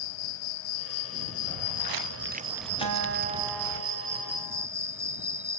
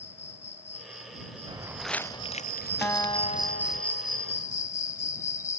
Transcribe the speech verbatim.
(no speech)